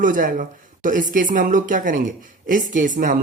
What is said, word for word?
हो जाएगा। तो इस केस में हम लोग क्या करेंगे, इस केस में हम